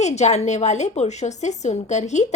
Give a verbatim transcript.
जानने वाले पुरुषों से सुनकर ही